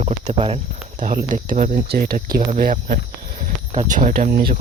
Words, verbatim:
করতে পারেন, তাহলে দেখতে পারবেন যে এটা কিভাবে আপনার কাজ হয়। এটা আপনি নিজে